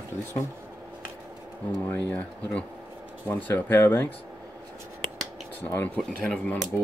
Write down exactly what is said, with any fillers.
After this one, all my uh, little one set of power banks. It's an item putting ten of them on a board.